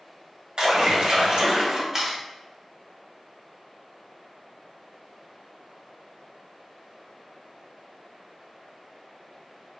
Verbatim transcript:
(no speech)